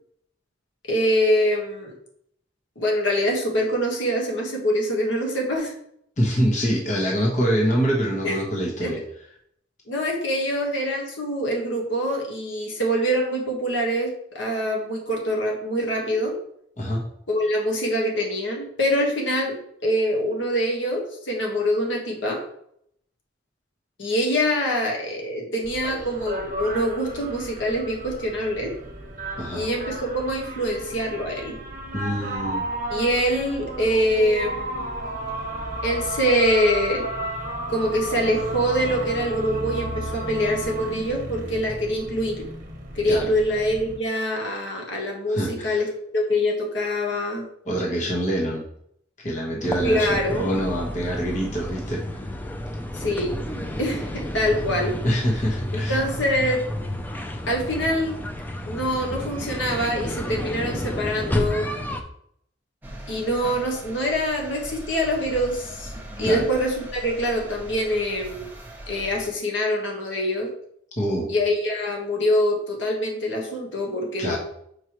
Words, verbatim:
Em, bueno, en realidad es súper conocida, se me hace curioso que no lo sepas. Sí, la conozco de nombre, pero no conozco la historia. No, es que ellos eran su, el grupo y se volvieron muy populares a muy corto, ra- muy rápido Ajá. con la música que tenían, pero al final eh, uno de ellos se enamoró de una tipa y ella eh, tenía como unos gustos musicales bien cuestionables y Ajá. ella empezó como a influenciarlo a él. Mm, Y él, eh, él se, como que se alejó de lo que era el grupo y empezó a pelearse con ellos porque la quería incluir. Quería claro. incluirla a ella, a, a la música, al estilo que ella tocaba. Otra que John Lennon, que la metió a la Yoko Claro, Ono a pegar gritos, ¿viste? sí, tal cual. Entonces, al final no, no funcionaba y se terminaron separando y no, no, no era, no existía los virus. Y Claro. después resulta que, claro, también eh, eh, asesinaron a uno de ellos Uh, y ahí ya murió totalmente el asunto porque claro.